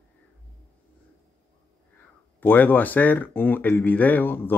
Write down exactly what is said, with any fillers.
Puedo hacer un, el video donde